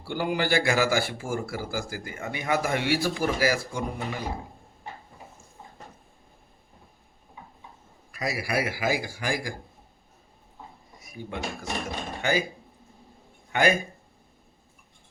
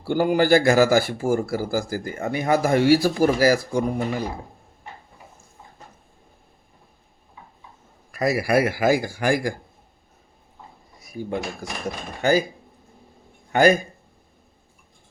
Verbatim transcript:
कुणाकुणाच्या घरात अशी पोर करत असते ते. आणि हा दहावीचं पोरग आहे असं कोण म्हणाल का? हाय का हाय का हाय का हाय का ही बघा कसं करत. हाय हाय